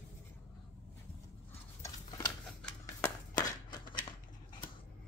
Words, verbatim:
(no speech)